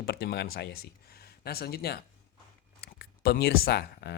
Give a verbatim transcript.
pertimbangan saya sih. Nah selanjutnya pemirsa,